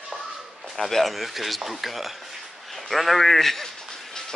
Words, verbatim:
I better move because it's broke out. Run away!